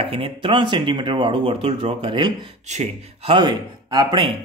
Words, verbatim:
રાખીને ત્રણ સેન્ટીમીટર વાળું વર્તુળ ડ્રો કરેલ છે. હવે આપણે